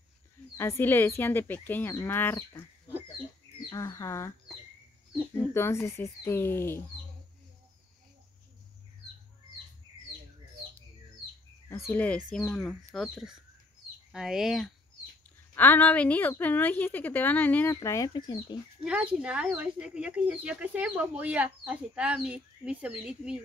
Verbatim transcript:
Así le decían de pequeña, Marta. Ajá. Entonces, este... así le decimos nosotros a ella. Ah, no ha venido, pero no dijiste que te van a venir a traer, Pechentín. Ya, si nada, yo voy a decir que yo que yo que sé, pues voy a aceptar mi, mi seminit, mi